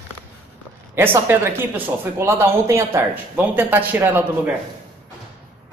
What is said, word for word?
Essa pedra aqui, pessoal, foi colada ontem à tarde. Vamos tentar tirar ela do lugar.